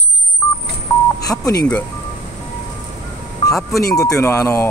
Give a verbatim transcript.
ハプニングハプニングというのはあの